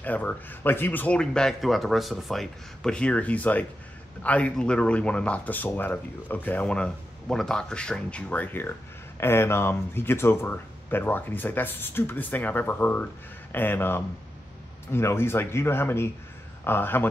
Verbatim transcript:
ever. Like, he was holding back throughout the rest of the fight, but here he's like, I literally want to knock the soul out of you. Okay, I want to want to Doctor Strange you right here. And um, he gets over Bedrock, and he's like, that's the stupidest thing I've ever heard. And um, you know, he's like, do you know how many, uh, how much